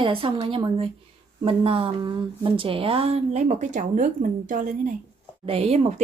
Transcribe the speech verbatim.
Là xong rồi nha mọi người. Mình mình sẽ lấy một cái chậu nước mình cho lên thế này để một tí